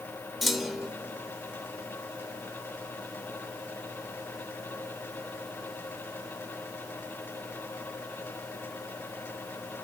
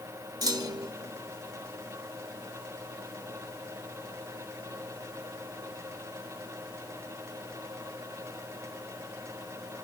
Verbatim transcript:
(no speech)